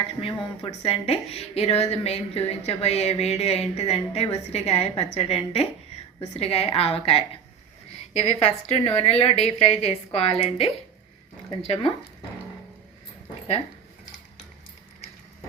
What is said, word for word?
Lakshmi home foods అంటే ఈరోజు మేము చూపించబోయే వీడియో ఏంటిదంటే ఉసిరికాయ పచ్చడి అండి. ఉసిరికాయ ఆవకాయ ఇవి ఫస్ట్ నూనెలో డీప్ ఫ్రై చేసుకోవాలండి. కొంచెము